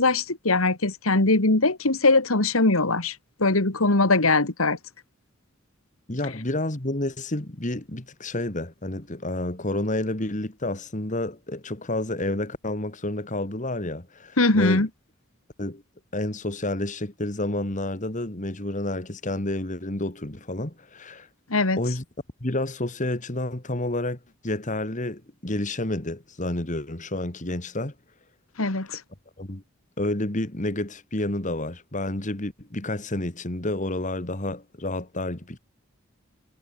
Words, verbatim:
Uzlaştık ya, herkes kendi evinde, kimseyle tanışamıyorlar. Böyle bir konuma da geldik artık. Ya biraz bu nesil bir, bir tık şey de hani e, korona ile birlikte aslında e, çok fazla evde kalmak zorunda kaldılar ya Hı ve hı. e, en sosyalleşecekleri zamanlarda da mecburen herkes kendi evlerinde oturdu falan. O Evet. yüzden biraz sosyal açıdan tam olarak yeterli gelişemedi zannediyorum şu anki gençler. Evet. Öyle bir negatif bir yanı da var. Bence bir birkaç sene içinde oralar daha rahatlar gibi.